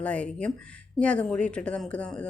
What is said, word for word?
ആയിരിക്കും. ഇനി അതും കൂടി ഇട്ടിട്ട് നമുക്ക്